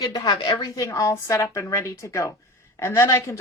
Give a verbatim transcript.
good to have everything all set up and ready to go. And then I can